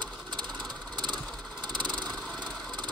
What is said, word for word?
(no speech)